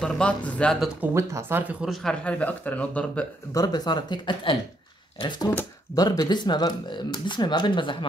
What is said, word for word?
ضربات زادت قوتها، صار في خروج خارج حلبة اكثر، انه الضربه الضربه صارت هيك اتقل، عرفتوا؟ ضربه دسمه ما دسمه ما بنمزح معها.